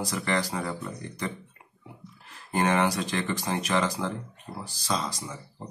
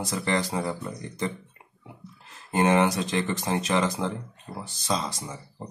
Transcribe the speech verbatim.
Answer काय असणार आहे आपला, एकतर येणाऱ्या आन्सरचे एकक स्थानी चार असणार आहे किंवा सहा असणार आहे.